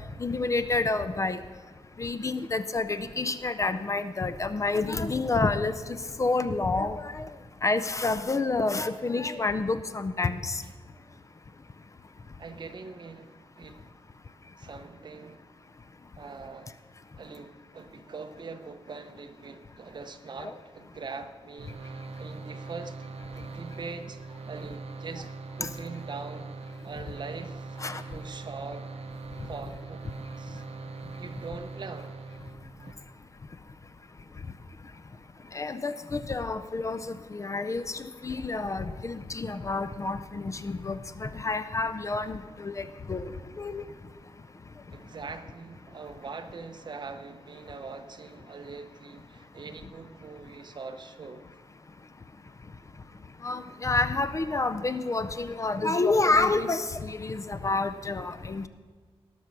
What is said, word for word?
intimidated uh, by reading. That's a dedication and admire that. Uh, my reading uh, list is so long. I struggle uh, to finish one book sometimes. I'm getting in it something uh, a li- a pick up a book and read it does not grab me in the first fifty page. I'll just put it down and life too short for books you don't love. Eh, that's good uh, philosophy. I used to feel uh, guilty about not finishing books, but I have learned to let go. Exactly. Uh, what else have you been uh, watching uh, lately? Any good movies or show? Um, yeah, I have been uh, binge watching uh, this documentary series about uh,